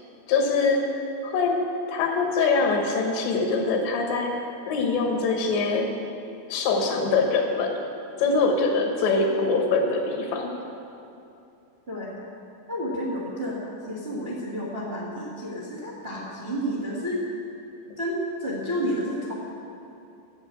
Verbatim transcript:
就是会他会最让人生气的就是他在利用这些受伤的人们，这是我觉得最过分的地方。对，但我觉得有一个其实我一直没有办法理解的是，他打击你的是跟拯救你的是同